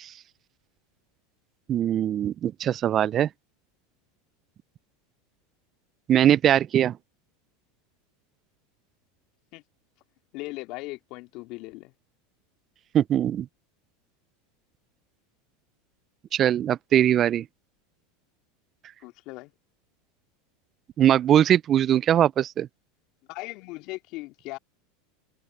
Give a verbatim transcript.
हम्म, अच्छा सवाल है। मैंने प्यार किया। ले ले भाई, एक पॉइंट तू भी ले ले। चल अब तेरी बारी। पूछ ले भाई। मकबूल से ही पूछ दूं क्या वापस से? भाई मुझे कि- क्या